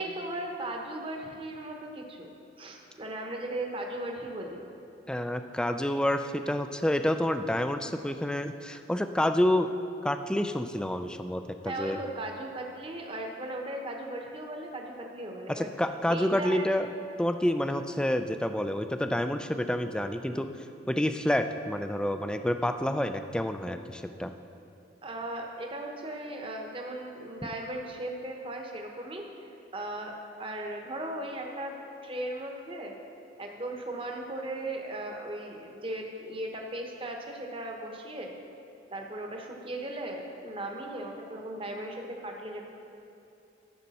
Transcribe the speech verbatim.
তোমার কাজু বরফির মতো কিছু, মানে আমরা যেটাকে কাজু বরফি বলি। আহ, কাজু বরফিটা হচ্ছে এটাও তোমার ডায়মন্ডস ওইখানে, অবশ্য কাজু কাটলি শুনছিলাম আমি সম্ভবত একটা হ্যাঁ, যে। ওই তো কাজু কাতলি, আর মানে ওটাকে কাজু বরফিও বলে কাজু কাতলিও বলে, আচ্ছা, বাট কা- কাজু এইটা কাটলিটা তোমার কি মানে হচ্ছে যেটা বলে ওইটা তো ডায়মন্ড শেপ, এটা আমি জানি, কিন্তু ওইটা কি ফ্ল্যাট মানে ধরো মানে একবারে পাতলা হয় না কেমন হয় আর কি শেপটা? আহ এটা হচ্ছে ওই আহ, যেমন ডায়মন্ড শেপের হয় সেরকমই। আহ আর ধরো ওই একটা ট্রের মধ্যে একদম সমান করে আহ, ওই যে ইয়েটা পেস্টটা আছে সেটা বসিয়ে, তারপরে ওটা শুকিয়ে গেলে নামিয়ে ওটাকে ওরকম ডায়মন্ড শেপে কাটলে